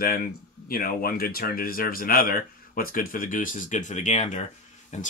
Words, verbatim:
then, you know, one good turn deserves another. What's good for the goose is good for the gander. And